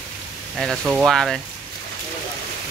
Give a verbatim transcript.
Đây là xô qua đây.